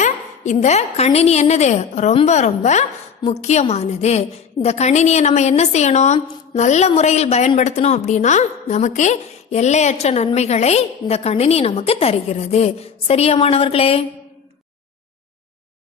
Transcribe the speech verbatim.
இந்த கணினி என்னது ரொம்ப ரொம்ப முக்கியமானது. இந்த கணினியை நம்ம என்ன செய்யணும், நல்ல முறையில் பயன்படுத்தணும் அப்படின்னா நமக்கு எல்லையற்ற நன்மைகளை இந்த கணினி நமக்கு தருகிறது. சரியா மாணவர்களே?